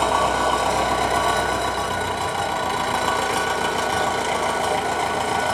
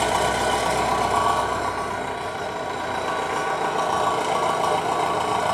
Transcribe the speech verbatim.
(no speech)